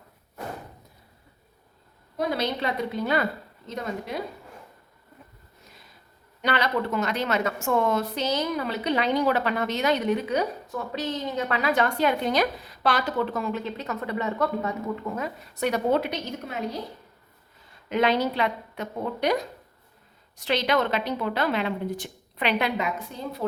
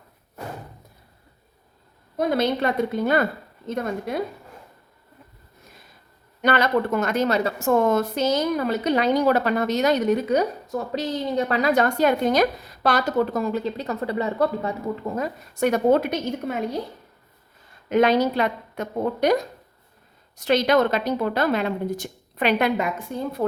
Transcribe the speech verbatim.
இந்த main cloth இருக்கு இல்லைங்களா, இதை வந்துட்டு நாளாக போட்டுக்கோங்க. அதே மாதிரி தான். ஸோ சேம் நம்மளுக்கு லைனிங்கோட பண்ணாவே தான் இதில் இருக்குது. ஸோ அப்படி நீங்கள் பண்ணால் ஜாஸ்தியாக இருக்கீங்க, பார்த்து போட்டுக்கோங்க. உங்களுக்கு எப்படி கம்ஃபர்டபுளாக இருக்கோ அப்படி பார்த்து போட்டுக்கோங்க. ஸோ இதை போட்டுட்டு இதுக்கு மேலேயே லைனிங் கிளாத்தை போட்டு ஸ்ட்ரெயிட்டாக ஒரு கட்டிங் போட்டால் மேலே முடிஞ்சிச்சு. Front and back same fold